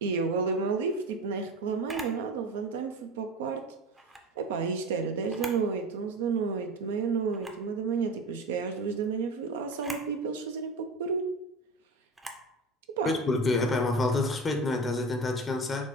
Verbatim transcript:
E eu ali o meu livro, tipo, nem reclamei, nem nada, levantei-me, fui para o quarto. Epá, isto era dez da noite, onze da noite, meia-noite, uma da manhã, tipo, eu cheguei às duas da manhã, fui lá à sala e pedi para eles fazerem pouco barulho. Epá. Pois, porque epá, é uma falta de respeito, não é? Estás a tentar descansar.